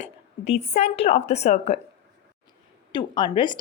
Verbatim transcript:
the center of the circle. To understand